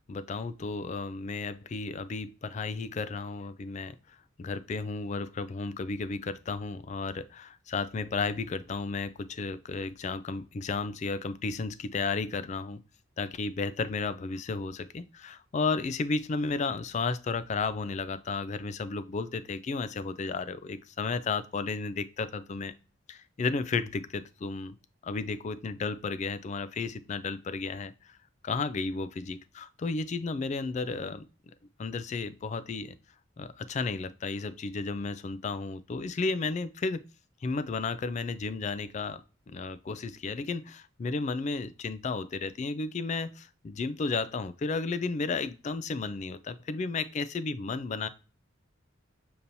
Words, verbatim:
बताऊँ तो अ, मैं अभी अभी पढ़ाई ही कर रहा हूँ, अभी मैं घर पे हूँ, वर्क फ्रॉम होम कभी-कभी करता हूँ और साथ में पढ़ाई भी करता हूँ। मैं कुछ क एग्ज़ाम कम एग्ज़ाम्स या कॉम्पिटिशन्स की तैयारी कर रहा हूँ, ताकि बेहतर मेरा भविष्य हो सके। और इसी बीच ना मेरा स्वास्थ्य थोड़ा खराब होने लगा था, घर में सब लोग बोलते थे, "क्यों ऐसे होते जा रहे हो?" एक समय था कॉलेज में देखता था तुम्हें, इतने फिट दिखते थे तुम, अभी देखो इतने डल पड़ गया है, तुम्हारा फेस इतना डल पड़ गया है, कहाँ गई वो फ़िज़ीक? तो ये चीज़ ना मेरे अंदर अ, अंदर से बहुत ही अ, अच्छा नहीं लगता ये सब चीज़ें जब मैं सुनता हूँ, तो इसलिए मैंने फिर हिम्मत बनाकर मैंने जिम जाने का अ, कोशिश किया। लेकिन मेरे मन में चिंता होती रहती है क्योंकि मैं जिम तो जाता हूँ, फिर अगले दिन मेरा एकदम से मन नहीं होता, फिर भी मैं कैसे भी मन बना